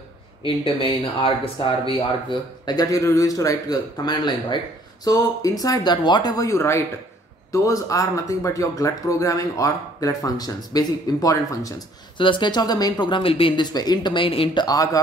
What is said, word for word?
int main, arg star v, arg, like that you used to write command line, right? So inside that, whatever you write, those are nothing but your glut programming or glut functions, basic important functions. So the sketch of the main program will be in this way: int main, int arg,